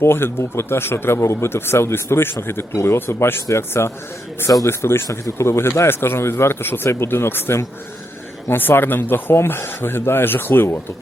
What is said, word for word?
погляд був про те, що треба робити псевдоісторичну архітектуру. І от ви бачите, як ця псевдоісторична архітектура виглядає. Скажемо відверто, що цей будинок з тим мансардним дахом виглядає жахливо.